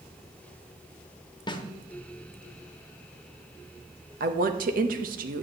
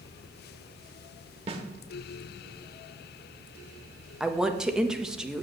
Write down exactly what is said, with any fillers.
I want to interest you